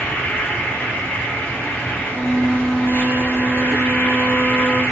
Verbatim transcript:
(no speech)